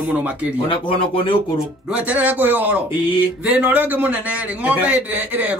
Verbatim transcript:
muno makiria ona kuhono ko ni ukuru ndweterere kuhihoro ii thina uria ungi munene ri ng'ombe ire